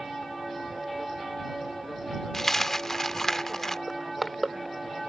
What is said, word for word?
(no speech)